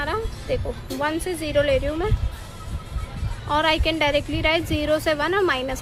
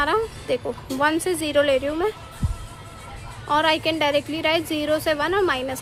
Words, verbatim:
देखो वन से ज़ीरो ले रही हूँ मैं, और I can directly right zero से वन और माइनस